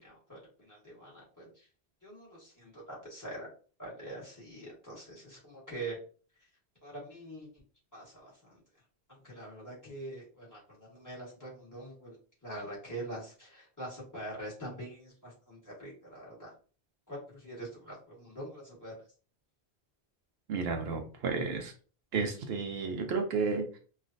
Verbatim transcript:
Pero al final de Ivana, pues yo no lo siento tan pesada, ¿vale? Así, entonces es como que para mí pasa bastante. Aunque la verdad que, bueno, acordándome de la sopa de mondongo, pues, la verdad que las, la sopa de res también es bastante rica, la verdad. ¿Cuál prefieres tú, la sopa de mondongo o la sopa de res? Mira, bro, pues, este, yo creo que